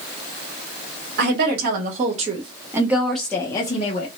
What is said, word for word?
I had better tell him the whole truth, and go or stay, as he may wish.